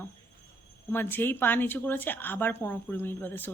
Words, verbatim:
আমার যেই পা নিচু করেছে আবার পনেরো কুড়ি মিনিট বাদে